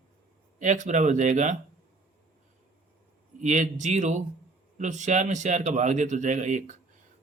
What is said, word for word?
X बराबर हो जाएगा ये जीरो प्लस चार में चार का भाग दिया तो जाएगा एक।